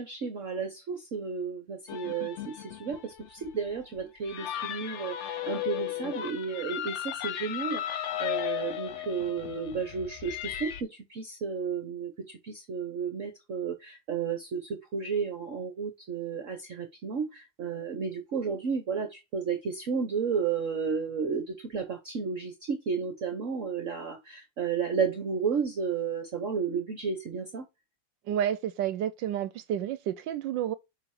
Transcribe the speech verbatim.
chercher, ben, à la source, heu, enfin c'est, heu, c'est c'est super parce que tu sais que derrière tu vas te créer des souvenirs, heu, impérissables et heu et et ça c'est génial. Heu, donc heu, bah, je je je te souhaite que tu puisses, hem, que tu puisses, heu, mettre, heu heu, ce ce projet en en route, heu, assez rapidement. Heu, mais du coup aujourd'hui, voilà, tu te poses la question de, heu, de toute la partie logistique et notamment, heu, la, heu, la la douloureuse, heu, à savoir le le budget, c'est bien ça? Ouais, c'est ça exactement. En plus, c'est vrai, c'est très douloureux.